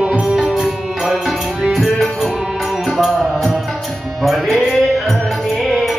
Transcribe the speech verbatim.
मंदिर गुंबा बड़े